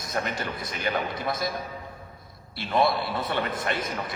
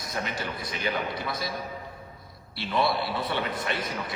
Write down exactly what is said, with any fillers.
precisamente lo que sería la última cena, y no, y no solamente es ahí, sino que